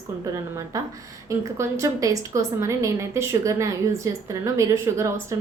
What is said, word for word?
తీసుకుంటున్నాను అనమాట. ఇంకా కొంచెం టేస్ట్ కోసమని నేనైతే షుగర్ని యూజ్ చేస్తున్నాను. మీరు షుగర్ అవసరం